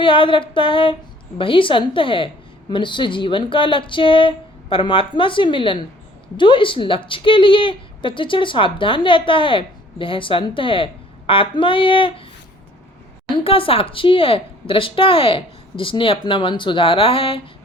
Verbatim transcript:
याद रखता है वही संत है। मनुष्य जीवन का लक्ष्य है परमात्मा से मिलन। जो इस लक्ष्य के लिए प्रतिक्षण सावधान रहता है वह संत है। आत्मा यह मन का साक्षी है, दृष्टा है। जिसने अपना मन सुधारा है